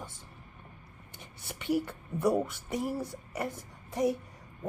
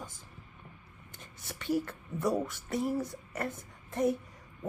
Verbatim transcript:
Speak those things as they